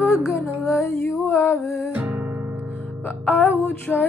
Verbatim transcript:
We're gonna let you have it, but I will try.